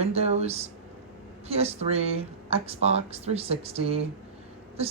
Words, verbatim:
Windows, P S three, Xbox three sixty. This